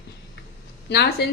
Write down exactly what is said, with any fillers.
நான் செஞ்ச